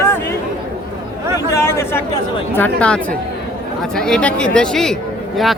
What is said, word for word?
চারটা আছে। আচ্ছা, এটা কি দেশি?